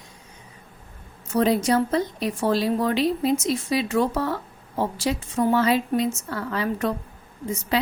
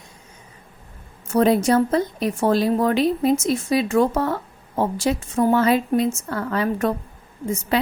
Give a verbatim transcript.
For example, a falling body means if we drop a object from a height means uh, I am drop this pen